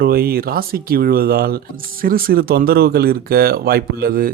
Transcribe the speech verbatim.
ராசிக்கு விழுவதால் சிறு சிறு தொந்தரவுகள் இருக்க வாய்ப்புள்ளது.